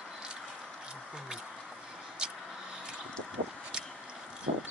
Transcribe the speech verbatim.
(no speech)